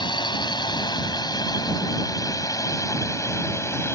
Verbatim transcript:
(no speech)